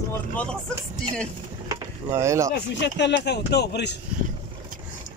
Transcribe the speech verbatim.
الورد الواضح خاصك ستين ألف. والله الا. لا سمشات ثلاثة وداو بريش.